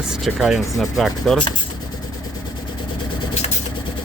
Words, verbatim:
czekając na traktor.